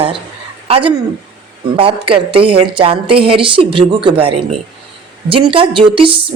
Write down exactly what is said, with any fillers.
आज हम बात करते हैं जानते हैं ऋषि भृगु के बारे में, जिनका ज्योतिष